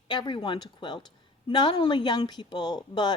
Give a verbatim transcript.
everyone to quilt, not only young people, but